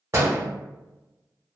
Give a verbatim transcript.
(no speech)